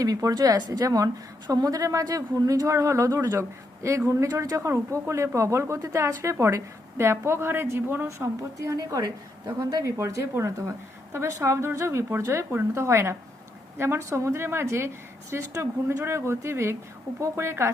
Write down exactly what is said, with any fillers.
বিপর্যয় আসে। যেমন সমুদ্রের মাঝে ঘূর্ণিঝড় হলো দুর্যোগ। এই ঘূর্ণিঝড় যখন উপকূলে প্রবল গতিতে আছড়ে পড়ে, ব্যাপক হারে জীবন ও সম্পত্তি হানি করে, তখন তা বিপর্যয়ে পরিণত হয়। তবে সব দুর্যোগ বিপর্যয়ে পরিণত হয় না। যেমন সমুদ্রের মাঝে সৃষ্ট ঘূর্ণিঝড়ের গতিবেগ উপকূলের কাছে